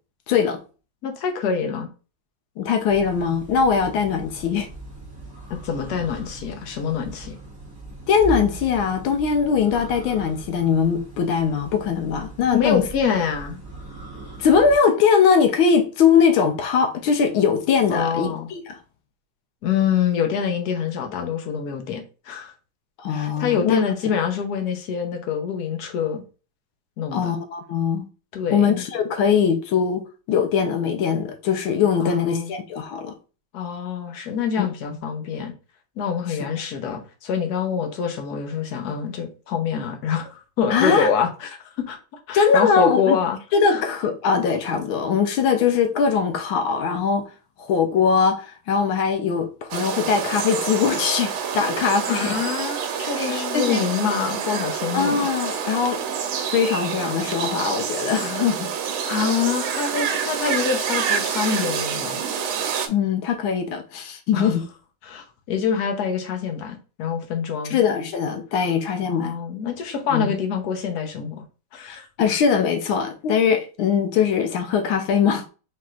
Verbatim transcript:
最冷。那太可以了。你太可以了吗？那我要带暖气。那怎么带暖气啊？什么暖气？电暖气啊，冬天露营都要带电暖气的，你们不带吗？不可能吧？那没有电呀、啊？怎么没有电呢？你可以租那种抛，就是有电的营地啊。哦、嗯，有电的营地很少，大多数都没有电。哦，它有电的基本上是为那些那个露营车弄的。哦哦，对，我们是可以租有电的、没电的，就是用一根那个线就好了。哦，是，那这样比较方便。那我们很原始的，所以你刚刚问我做什么，我有时候想，嗯，就泡面啊，然后热狗啊，真的吗？火锅啊，吃的可啊，对，差不多。我们吃的就是各种烤，然后火锅，然后我们还有朋友会带咖啡机过去打咖啡。啊，露营嘛，过小天地。然后非常非常的奢华，我觉得。啊，那那他一个他不他那么多嗯，他可以的。也就是还要带一个插线板，然后分装。是的，是的，带一个插线板。哦，那就是换了个地方过现代生活。啊、嗯呃，是的，没错。但是，嗯，就是想喝咖啡嘛。